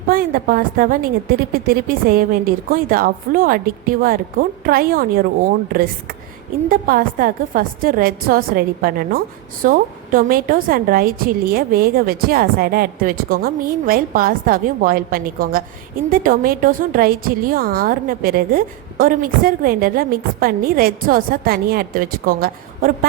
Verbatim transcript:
கண்டிப்பாக இந்த பாஸ்தாவை நீங்கள் திருப்பி திருப்பி செய்ய வேண்டியிருக்கும். இது அவ்வளோ அடிக்டிவாக இருக்கும். Try on your own risk. இந்த பாஸ்தாவுக்கு ஃபஸ்ட்டு ரெட் சாஸ் ரெடி பண்ணணும். ஸோ டொமேட்டோஸ் அண்ட் ட்ரை சில்லியை வேக வச்சு அசைடாக எடுத்து வச்சுக்கோங்க. மீன்வைல் பாஸ்தாவையும் பாயில் பண்ணிக்கோங்க. இந்த டொமேட்டோஸும் ட்ரை சில்லியும் ஆறின பிறகு ஒரு மிக்சர் கிரைண்டரில் மிக்ஸ் பண்ணி ரெட் சாஸை தனியாக எடுத்து வச்சுக்கோங்க. ஒரு